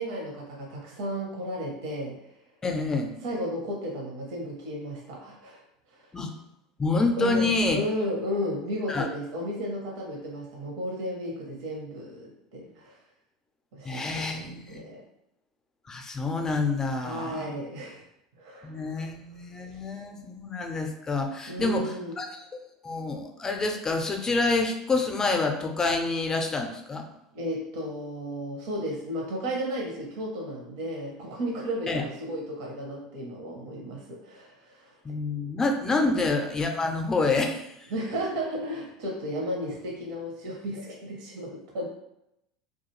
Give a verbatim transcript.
外の方がたくさん来られて、ええええ。最後残ってたのが全部消えました。あ、ほんとうん、に。うん、うん、見事あ。です。お店の方も言ってました。もうゴールデンウィークで全部っておっえしゃってたんえ。で。あ、そうなんだ。はい。ねえ、そうなんですか。うでも、あん。の、あれですか、そちらへ引っ越す前は都会にいらしたんですか？えっと、そうです。まあ、都会じゃないですけど、京都なんで、ここに比べええ。たらすごい都会だなって今は思います。うん、ななんで山の方へ？ちょっと山に素敵なお家を見つけてしまった